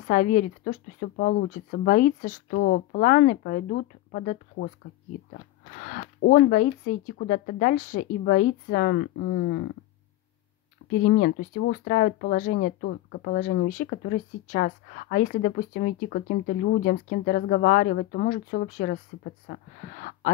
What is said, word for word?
верит в то, что все получится. Боится, что планы пойдут под откос какие-то. Он боится идти куда-то дальше и боится перемен. То есть его устраивает положение, только положение вещей, которые сейчас. А если, допустим, идти к каким-то людям, с кем-то разговаривать, то может все вообще рассыпаться.